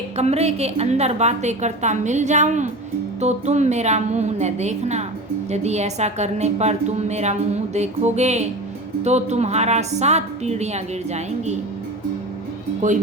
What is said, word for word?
कमरे के अंदर बातें करता मिल जाऊं तो तुम मेरा मुंह न देखना। यदि ऐसा करने पर तुम मेरा मुंह देखोगे तो तुम्हारा सात पीढ़ियां गिर जाएंगी। कोई